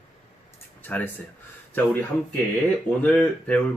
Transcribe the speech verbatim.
잘했어요. 자, 우리 함께 오늘 배울